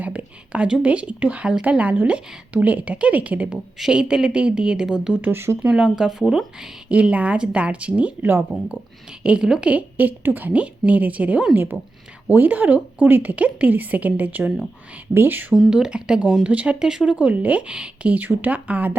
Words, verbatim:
হবে। কাজু বেশ একটু হালকা লাল হলে তুলে এটাকে রেখে দেব। সেই তেলেতেই দিয়ে দেব দুটো শুকনো লঙ্কা ফোড়ন, এলাচ, দারচিনি, লবঙ্গ। এগুলোকে একটুখানি নেড়ে চেড়েও নেব, ওই ধরো কুড়ি থেকে তিরিশ সেকেন্ডের জন্য। বেশ সুন্দর একটা গন্ধ ছাড়তে শুরু করলে কিছুটা আদা